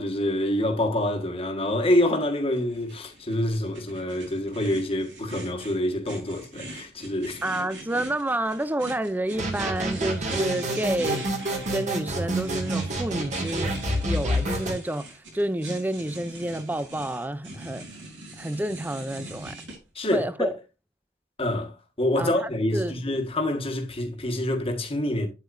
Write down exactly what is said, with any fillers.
就是要抱抱怎么样，然后哎又换到另外一就是什么什么，就是会有一些不可描述的一些动作之类，其实啊，真的吗？但是我感觉一般就是 gay 跟女生都是那种父女之友哎，就是那种就是女生跟女生之间的抱抱，很很正常的那种哎，是会会嗯，我我知道你的意思，就是他们就是平平时就比较亲密的